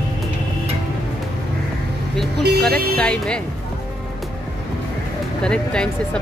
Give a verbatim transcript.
बिल्कुल correct time है, correct time से सब